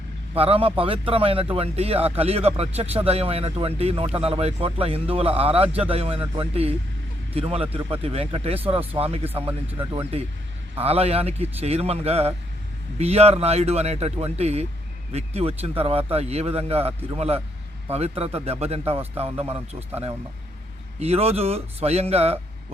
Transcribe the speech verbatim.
పరమ పవిత్రమైనటువంటి ఆ కలియుగ ప్రత్యక్ష దైవమైనటువంటి నూట నలభై కోట్ల హిందువుల ఆరాధ్య దైవమైనటువంటి తిరుమల తిరుపతి వెంకటేశ్వర స్వామికి సంబంధించినటువంటి ఆలయానికి చైర్మన్గా బిఆర్ నాయుడు అనేటటువంటి వ్యక్తి వచ్చిన తర్వాత ఏ విధంగా తిరుమల పవిత్రత దెబ్బతింటా వస్తూ ఉందో మనం చూస్తూనే ఉన్నాం. ఈరోజు స్వయంగా